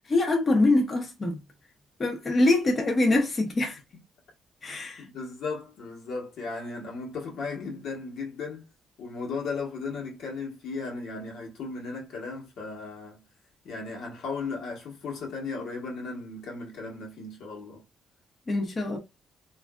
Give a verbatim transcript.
هي اكبر منك اصلا. ليه تتعبي نفسك يعني؟ بالظبط بالظبط، يعني انا متفق معاك جدا جدا. والموضوع ده لو فضلنا نتكلم فيه يعني يعني هيطول مننا الكلام. ف يعني هنحاول اشوف فرصة تانية قريبة اننا نكمل كلامنا فيه ان شاء الله. ان شاء الله.